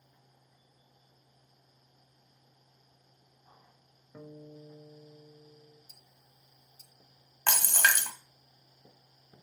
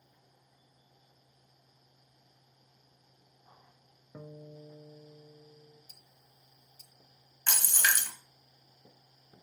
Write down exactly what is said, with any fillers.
(no speech)